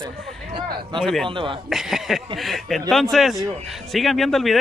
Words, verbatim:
No sé por dónde va. Entonces, sigan viendo el video.